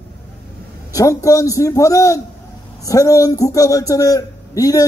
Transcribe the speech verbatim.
정권 심판은 새로운 국가 발전의 미래